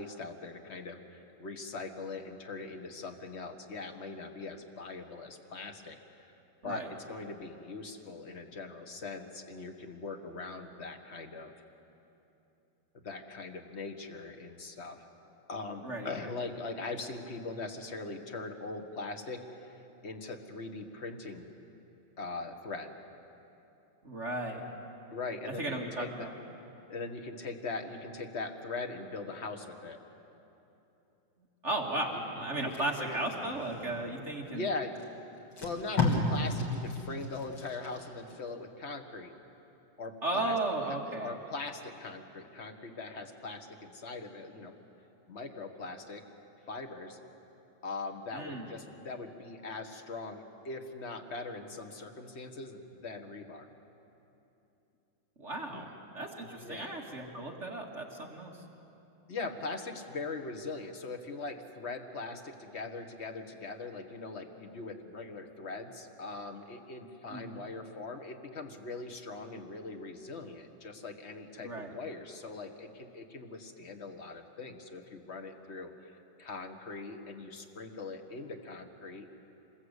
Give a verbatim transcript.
waste out there to kind of recycle it and turn it into something else. Yeah, it might not be as viable as plastic, but right. it's going to be useful in a general sense, and you can work around that kind of that kind of nature and stuff. Um, right. Like like I've seen people necessarily turn old plastic into three D printing uh, thread. Right. Right. And I think I know what you're talking about. And then you can take that you can take that thread and build a house with it. Oh wow! I mean, a plastic house though? Like uh, you think you can? Yeah. Well, not really plastic. You can frame the whole entire house and then fill it with concrete, or plastic, oh, okay. or plastic concrete, concrete that has plastic inside of it. You know, microplastic fibers. Um, that mm. would just that would be as strong, if not better, in some circumstances than rebar. Wow, that's interesting. I actually have to look that up. That's something else. Yeah, plastic's very resilient. So if you like thread plastic together, together, together, like you know, like you do with regular threads, um, in, in fine mm-hmm. wire form, it becomes really strong and really resilient, just like any type right. of wires. So like it can it can withstand a lot of things. So if you run it through concrete and you sprinkle it into concrete,